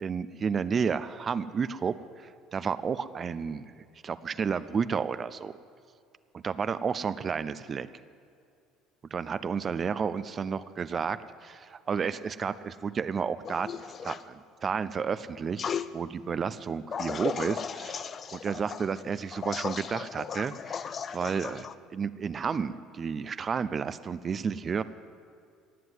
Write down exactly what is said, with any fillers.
Denn hier in der Nähe, Hamm-Uettrup, da war auch ein, ich glaube, ein schneller Brüter oder so. Und da war dann auch so ein kleines Leck. Und dann hat unser Lehrer uns dann noch gesagt, also es, es gab, es wurde ja immer auch Daten, Zahlen veröffentlicht, wo die Belastung wie hoch ist. Und er sagte, dass er sich sowas schon gedacht hatte, weil in, in Hamm die Strahlenbelastung wesentlich höher